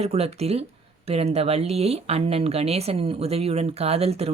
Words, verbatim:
குலத்தில் பிறந்த வள்ளியை அண்ணன் கணேசனின் உதவியுடன் காதல் திரு